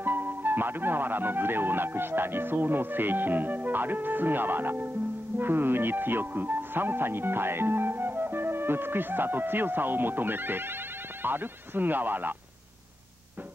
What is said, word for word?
丸瓦のズレをなくした理想の製品アルプス瓦。風雨に強く寒さに耐える美しさと強さを求めてアルプス瓦。